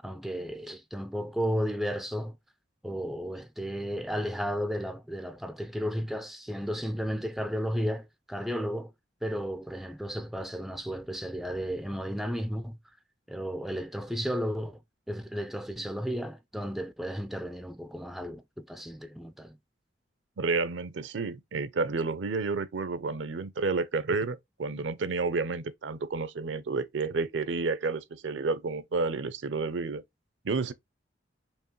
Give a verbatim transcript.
aunque esté un poco diverso o esté alejado de la, de la parte quirúrgica, siendo simplemente cardiología, cardiólogo, pero por ejemplo se puede hacer una subespecialidad de hemodinamismo o electrofisiólogo, electrofisiología, donde puedes intervenir un poco más al, al paciente como tal. Realmente sí. Eh, cardiología, yo recuerdo cuando yo entré a la carrera, cuando no tenía obviamente tanto conocimiento de qué requería cada especialidad como tal y el estilo de vida, yo,